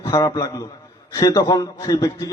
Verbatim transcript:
খারাপ লাগলো। সে তখন সেই ব্যক্তিকে